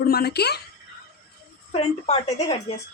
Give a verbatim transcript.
ఇప్పుడు మనకి front part అయితే కట్ చేసుకోవాలి.